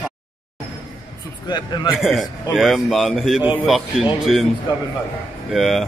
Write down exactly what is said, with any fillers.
Subscribe and like this. Yeah, man, hit the fucking gym. Yeah.